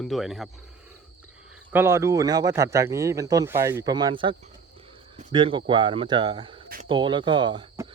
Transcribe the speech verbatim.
ด้วยนะครับก็รอดูนะครับว่าถัดจากนี้เป็นต้นไปอีกประมาณสักเดือนกว่าๆมันจะโตแล้วก็